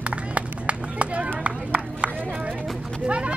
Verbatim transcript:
Bye-bye.